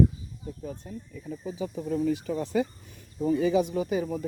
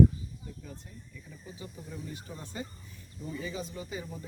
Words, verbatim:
দেখতে পাচ্ছেন এখানে পর্যাপ্ত পরিমাণে স্টক আছে এবং এই গাছগুলোতে এর মধ্যে